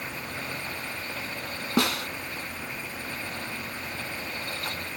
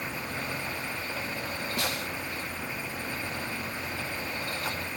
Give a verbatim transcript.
(no speech)